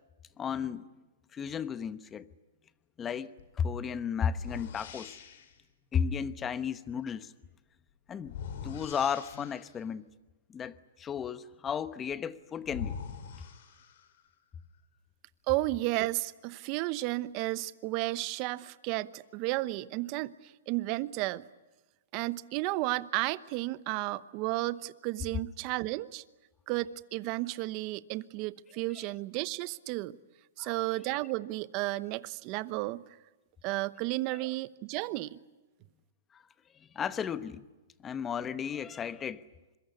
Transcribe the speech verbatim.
on fusion cuisines yet, like Korean Mexican tacos, Indian Chinese noodles, and those are fun experiments that shows how creative food can be. Oh yes, fusion is where chefs get really inten- inventive. And you know what? I think our World Cuisine Challenge could eventually include fusion dishes too. So that would be a next level uh, culinary journey. Absolutely, I'm already excited.